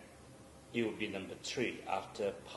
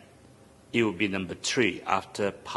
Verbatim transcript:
It will be number three after